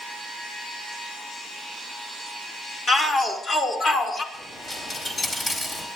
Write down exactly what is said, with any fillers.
Ow, ow, ow.